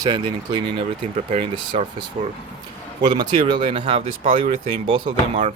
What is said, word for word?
sanding and cleaning everything, preparing the surface for for the material. And I have this polyurethane. Both of them are